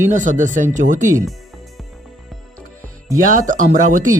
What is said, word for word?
तीन सदस्यांचे होतील. यात अमरावती